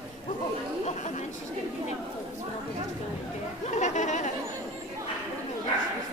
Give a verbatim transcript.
And then she's going to be next to us.